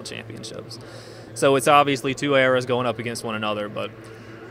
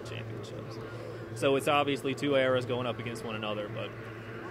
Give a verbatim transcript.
championships. So it's obviously two eras going up against one another, but